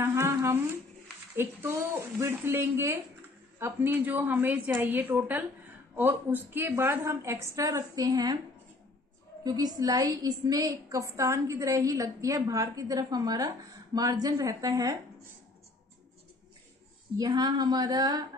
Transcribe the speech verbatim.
यहाँ हम एक तो विड्थ लेंगे अपनी जो हमें चाहिए टोटल, और उसके बाद हम एक्स्ट्रा रखते हैं क्योंकि सिलाई इसमें कफ्तान की तरह ही लगती है, बाहर की तरफ हमारा मार्जिन रहता है। यहाँ हमारा